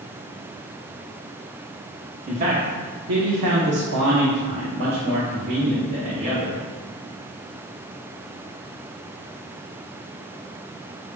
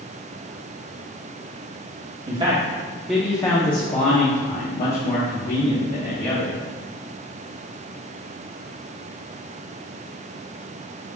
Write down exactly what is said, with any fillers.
In fact, Vivi found the spawning time much more convenient than any other.